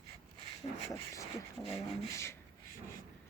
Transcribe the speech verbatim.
Çok hafif havalanmış.